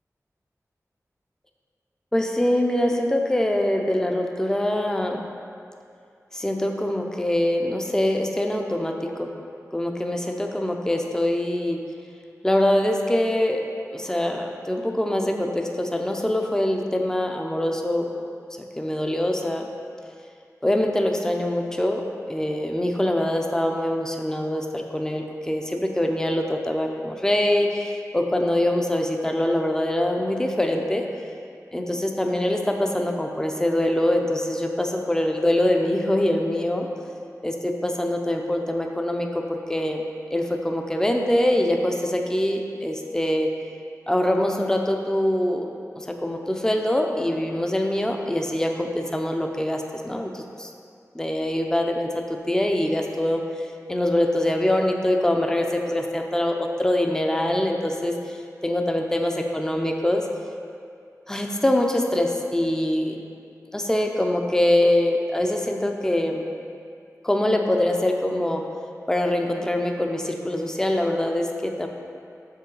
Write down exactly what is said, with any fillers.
Pues sí, mira, siento que de la ruptura siento como que, no sé, estoy en automático, como que me siento como que estoy la verdad es que, o sea, te doy un poco más de contexto, o sea, no solo fue el tema amoroso, o sea, que me dolió, o sea, obviamente lo extraño mucho, eh, mi hijo, la verdad, estaba muy emocionado de estar con él, porque siempre que venía lo trataba como rey, o cuando íbamos a visitarlo, la verdad era muy diferente. Entonces, también él está pasando como por ese duelo, entonces yo paso por el duelo de mi hijo y el mío. Estoy pasando también por un tema económico, porque él fue como que: "Vente, y ya cuando estés aquí, este, ahorramos un rato tu o sea, como tu sueldo y vivimos del mío, y así ya compensamos lo que gastes", ¿no? Entonces, pues, de ahí va de mensa tu tía y gastó en los boletos de avión y todo, y cuando me regresé, pues, gasté otro otro dineral, entonces tengo también temas económicos. Ay, entonces tengo mucho estrés y, no sé, como que a veces siento que, ¿cómo le podría hacer como para reencontrarme con mi círculo social? La verdad es que tam